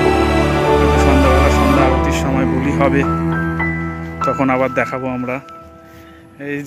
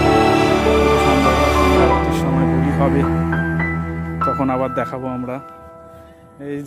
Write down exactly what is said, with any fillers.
হয়তো সন্ধ্যাবেলা সন্ধ্যা আরতির সময় বলি হবে, তখন আবার দেখাবো আমরা। এই